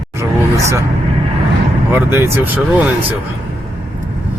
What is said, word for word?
Вже вулиця гвардейців-широнинців.